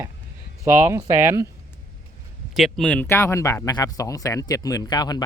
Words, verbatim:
สองแสนเจ็ดหมื่นเก้าพันบาทนะครับสองแสนเจ็ดหมื่นเก้าพันบาท